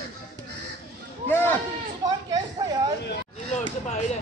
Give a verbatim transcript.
Yeah. Spawn guys pa yan. Nilo, sa bahay yan.